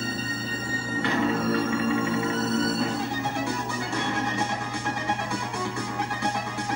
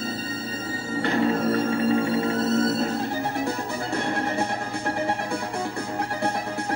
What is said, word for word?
(no speech)